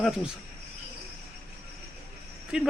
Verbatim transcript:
توصل فين